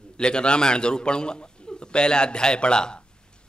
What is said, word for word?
लेकिन रामायण जरूर पढ़ूंगा। तो पहला अध्याय पढ़ा